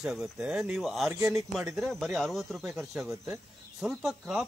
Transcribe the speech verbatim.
ಖರ್ಚಾಗುತ್ತೆ. ನೀವು ಆರ್ಗ್ಯಾನಿಕ್ ಮಾಡಿದ್ರೆ ಬರೀ ಅರವತ್ತು ರೂಪಾಯಿ ಖರ್ಚಾಗುತ್ತೆ. ಸ್ವಲ್ಪ ಕ್ರಾಪ್